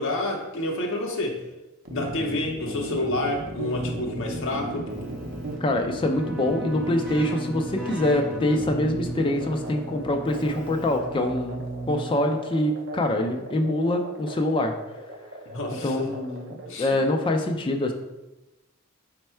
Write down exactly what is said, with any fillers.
jogar, que nem eu falei pra você, da T V, no seu celular, um notebook mais fraco. Cara, isso é muito bom. E no PlayStation, se você quiser ter essa mesma experiência, você tem que comprar o PlayStation Portal, que é um console que, cara, ele emula um celular. Nossa. Então, é, não faz sentido.